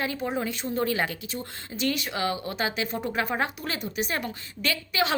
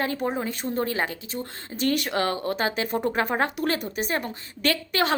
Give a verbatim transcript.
শাড়ি পরলে অনেক সুন্দরই লাগে, কিছু জিনিস তাদের ফটোগ্রাফাররা তুলে ধরতেছে এবং দেখতে ভালো